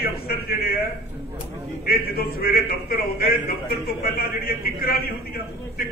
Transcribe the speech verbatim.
अफसर जिहड़े है ये जो सवेरे दफ्तर आउंदे दफ्तर तो पहला जिहड़ियां किकरां नहीं हुंदियां